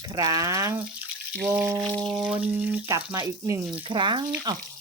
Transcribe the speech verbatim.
ครั้งวนกลับมาอีกหนึ่งครั้งอ้าว